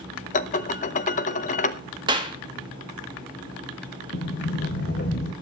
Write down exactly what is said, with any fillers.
(no speech)